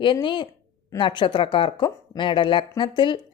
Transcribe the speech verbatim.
എന്നീ നക്ഷത്രക്കാർക്കും മേടലഗ്നത്തിൽ